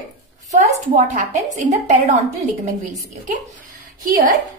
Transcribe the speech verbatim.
First, what happens in the periodontal ligament, we'll see. Okay, here